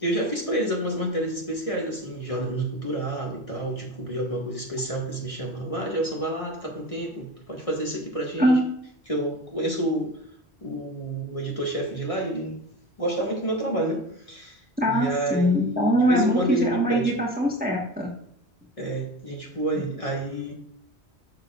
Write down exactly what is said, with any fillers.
Eu já fiz para eles algumas matérias especiais, assim, de jornalismo cultural e tal, tipo, cobrir alguma coisa especial que eles me chamavam. Ah, Gelson, vai lá, tu tá com tempo, tu pode fazer isso aqui pra gente. Que eu conheço o, o editor-chefe de lá e ele gosta muito do meu trabalho, né? Ah, e sim. Aí, então é bom que já é uma indicação certa. É, e tipo, aí, aí